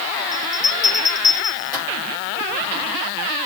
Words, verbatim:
(no speech)